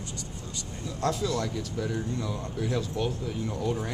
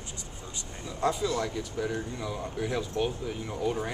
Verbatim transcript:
It's just the first name. I feel like it's better. You know, it helps both, you know, older and